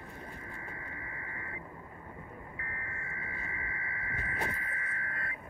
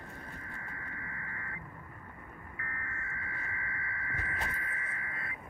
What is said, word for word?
(no speech)